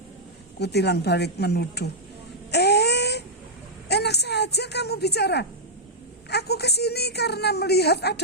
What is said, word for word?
Kutilang balik menuduh. Eh, enak saja kamu bicara. Aku kesini karena melihat ada